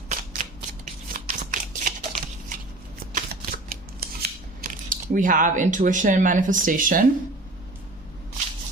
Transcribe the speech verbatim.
We have intuition and manifestation.